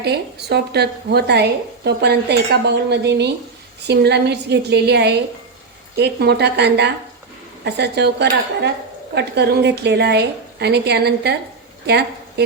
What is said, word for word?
soft होत आहे तोपर्यंत एका बाउलमध्ये मी शिमला मिर्च घेतलेली आहे, एक मोठा कांदा असा चौकोर आकारात कट करून घेतलेला आहे आणि त्यानंतर त्यात